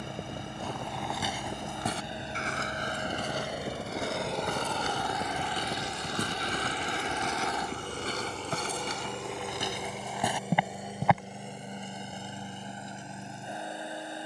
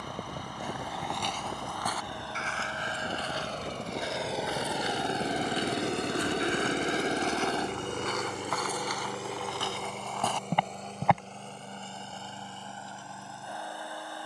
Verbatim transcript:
(no speech)